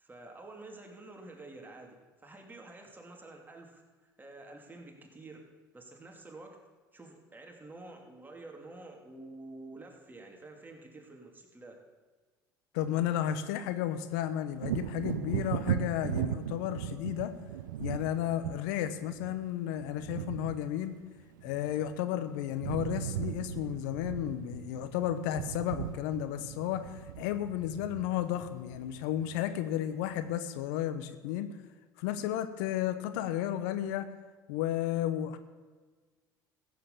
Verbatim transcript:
فاول ما يزهق منه يروح يغير عادي، فهيبيعه هيخسر مثلا ألف ألفين بالكتير، بس في نفس الوقت شوف عرف نوع وغير نوع ولف يعني فاهم فهم كتير في الموتوسيكلات. طب ما انا لو هشتري حاجة مستعمل يبقى اجيب حاجة كبيرة وحاجة يعني يعتبر شديدة. يعني انا الريس مثلا انا شايفه ان هو جميل، آه، يعتبر ب- يعني هو الريس ليه اسمه من زمان، ب- يعتبر بتاع السبق والكلام ده، بس هو عيبه بالنسبة لي ان هو ضخم. يعني مش هو مش هراكب غير واحد بس ورايا مش اتنين. في نفس الوقت آه، قطع غيره غالية و... و...